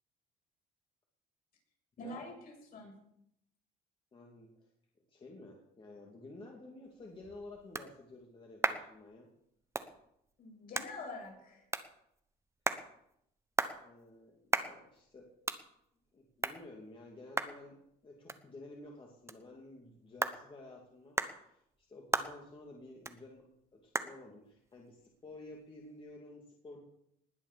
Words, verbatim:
Neler Ya yapıyorsun? yani şey mi? Yani bugünlerde mi yoksa genel olarak mı bahsediyoruz neler yapıyorsundan ya? Genel olarak. Ee, ya işte bilmiyorum ya genelde ben e, çok bir genelim yok aslında. Benim düzensiz bir hayatım var. İşte okuldan sonra da bir düzen tutturamadım. Yani bir spor yapayım diyorum. Spor